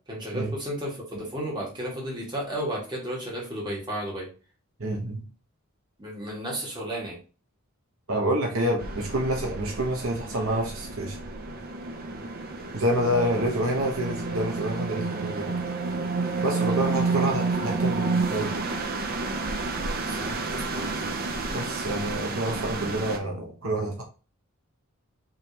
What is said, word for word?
كان شغال كول مم. سنتر في فودافون، وبعد كده فضل يترقى، وبعد كده دلوقتي شغال في دبي، فرع دبي، مم. من من نفس الشغلانه يعني. انا بقول لك هي مش كل الناس مش كل الناس هي تحصل معاها نفس السيتويشن. زي ما ده رزقه هنا، في رزق ده رزقه هنا، ده رزقه هنا. بس فده نحط كل واحد في حته من- صح، مظبوط. بس يعني ربنا يوفقنا كلنا، كل واحد صح.